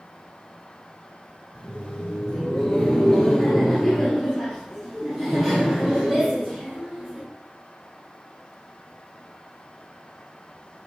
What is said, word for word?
(no speech)